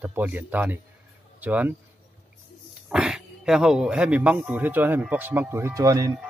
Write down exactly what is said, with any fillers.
แต่ปอเลียนตานี่จวนให้เขาให้มีมั่งตัวที่จวนให้มีบ็อกซ์มั่งตัวที่จวนนี่